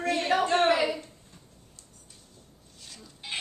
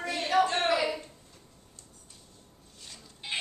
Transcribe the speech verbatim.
Read it open, baby.